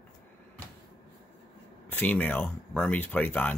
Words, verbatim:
female Burmese python.